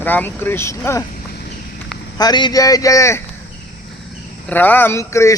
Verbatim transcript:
Ramakrishna Hari Jai Jai Ramakrishna.